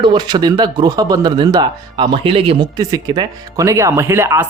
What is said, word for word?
ಎರಡು ವರ್ಷದಿಂದ ಗೃಹ ಬಂಧನದಿಂದ ಆ ಮಹಿಳೆಗೆ ಮುಕ್ತಿ ಸಿಕ್ಕಿದೆ. ಕೊನೆಗೆ ಆ ಮಹಿಳೆ ಆ